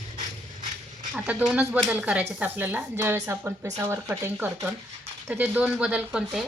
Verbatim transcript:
आता दोनच बदल करायचे आहेत आपल्याला. ज्यावेळेस आपण पिसावर कटिंग करतो तर ते दोन बदल कोणते,